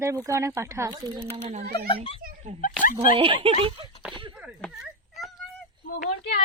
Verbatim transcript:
এদের বুকে অনেক পাঠা আছে এই জন্য আমরা নামতে পারিনি ভয়ে।